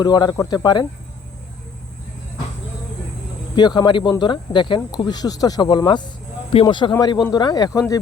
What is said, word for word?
Order করতে পারেন। প্রিয় খামারি বন্ধুরা, দেখেন খুবই সুস্থ সবল মাছ। প্রিয় মৎস্য খামারি বন্ধুরা, এখন যে